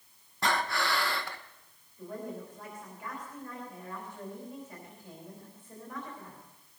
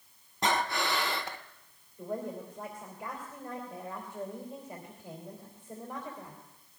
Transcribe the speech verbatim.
The window looks like some ghastly nightmare after an evening's entertainment at the cinematograph.